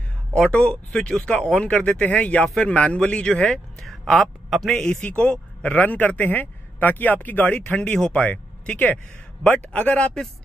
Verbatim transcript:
Auto switch उसका on कर देते हैं या फिर मैनुअली जो है आप अपने एसी को रन करते हैं ताकि आपकी गाड़ी ठंडी हो पाए, ठीक है। बट अगर आप इस